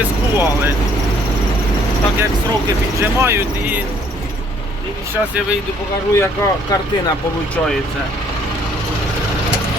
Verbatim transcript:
ризикували, так як сроки піджимають, і, і зараз я вийду, покажу, яка картина виходить.